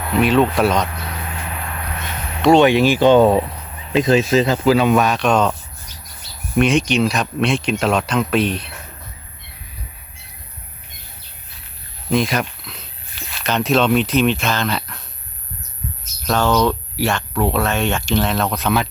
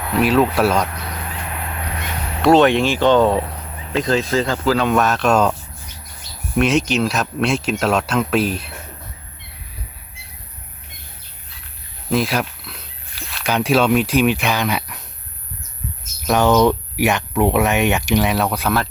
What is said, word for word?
มีลูกตลอดกล้วยอย่างนี้ก็ไม่เคยซื้อครับกล้วยน้ำว้าก็มีให้กินครับมีให้กินตลอดทั้งปีนี่ครับการที่เรามีที่มีทางนะเราอยากปลูกอะไรอยากกินอะไรเราก็สามารถ